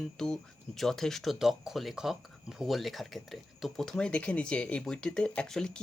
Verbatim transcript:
কিন্তু যথেষ্ট দক্ষ লেখক ভূগোল লেখার ক্ষেত্রে। তো প্রথমেই দেখে নিই যে এই বইটিতে অ্যাকচুয়ালি কী